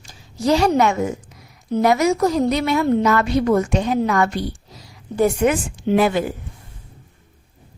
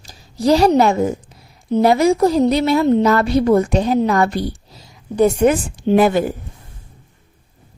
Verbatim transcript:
यह है naval. Naval को हिंदी में हम नाभि बोलते हैं, नाभि। This is naval.